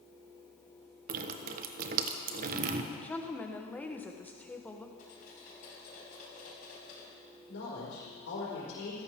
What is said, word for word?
Gentlemen and ladies at this table look... Knowledge already attained